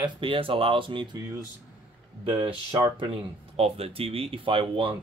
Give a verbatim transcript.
F P S allows me to use the sharpening of the T V if I want